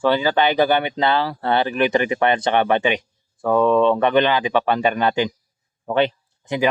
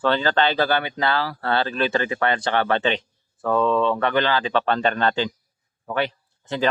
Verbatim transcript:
So hindi na tayo gagamit ng uh, regulator rectifier at battery. So ang gagawin lang natin, papaandar natin. Okay? Kasi hindi